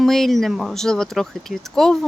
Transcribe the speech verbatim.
мильне, можливо, трохи квіткове.